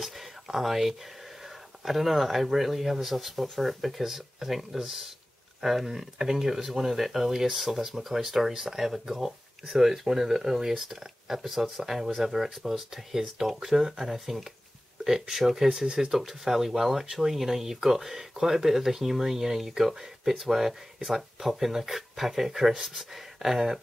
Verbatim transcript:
I, I don't know, I really have a soft spot for it because I think there's, um, I think it was one of the earliest Sylvester McCoy stories that I ever got. So it's one of the earliest episodes that I was ever exposed to his Doctor, and I think it showcases his Doctor fairly well, actually. You know, you've got quite a bit of the humour, you know, you've got bits where it's like popping the packet of crisps, uh,